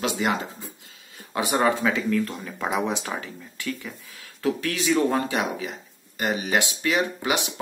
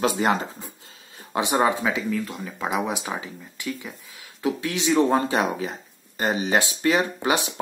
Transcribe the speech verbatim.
बस ध्यान रखना। और सर अर्थमेटिक मीन तो हमने पढ़ा हुआ है स्टार्टिंग में, ठीक है। तो पी जीरो वन क्या हो गया, लेस पेयर प्लस